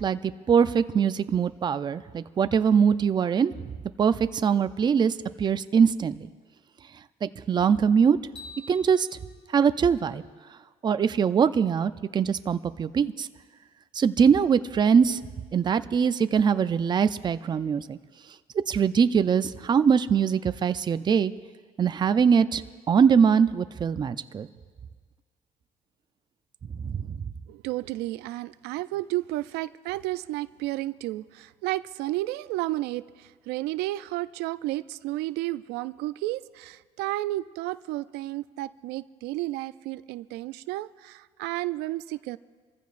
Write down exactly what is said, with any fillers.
like the perfect music mood power. Like whatever mood you are in, the perfect song or playlist appears instantly. Like long commute, you can just have a chill vibe. Or if you're working out, you can just pump up your beats. So dinner with friends, in that case, you can have a relaxed background music. So it's ridiculous how much music affects your day, and having it on demand would feel magical. Totally, and I would do perfect weather snack pairing too. Like sunny day, lemonade, rainy day, hot chocolate, snowy day, warm cookies. Tiny, thoughtful things that make daily life feel intentional and whimsical.